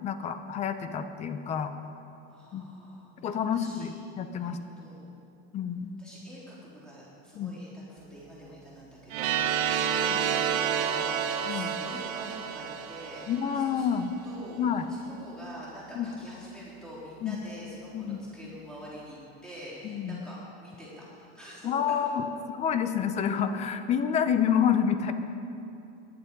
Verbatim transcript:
なんか流行ってたっていうか、うん、結構楽しく私、やってました。本当、うん。私、絵描くのがすごいうん。下手くそで、今でも下手なんだけど、うん。すごい女の子がいて、そうするまあ、と、はい。その子がなんか描きうん。始めると、みんなうん。でその子のうん。机の周りに行って、うん。なんか見てた。ああ、すごいですね、それは。みんなで見守るみたい。